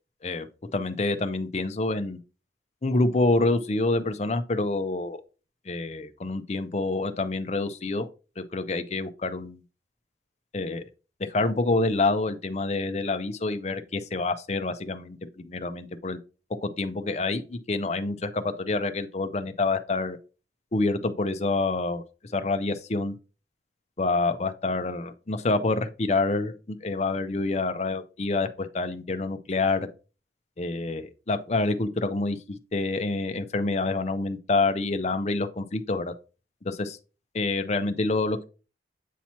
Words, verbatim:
Eh, justamente también pienso en un grupo reducido de personas, pero eh, con un tiempo también reducido. Yo creo que hay que buscar un, eh, dejar un poco de lado el tema de- del aviso y ver qué se va a hacer básicamente primeramente por el poco tiempo que hay y que no hay mucha escapatoria, ya que todo el planeta va a estar cubierto por esa, esa radiación. Va, va a estar, no se va a poder respirar, eh, va a haber lluvia radioactiva, después está el invierno nuclear, eh, la agricultura, como dijiste, eh, enfermedades van a aumentar y el hambre y los conflictos, ¿verdad? Entonces, eh, realmente lo, lo